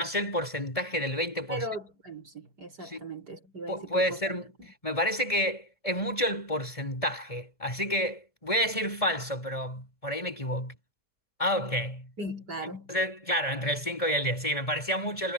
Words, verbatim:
el porcentaje del veinte por ciento. Pero, bueno, sí, exactamente. Sí, eso iba a decir puede ser, me parece que es mucho el porcentaje, así que voy a decir falso, pero por ahí me equivoco. Ah, ok. Sí, claro. Entonces, claro, entre el cinco y el diez. Sí, me parecía mucho el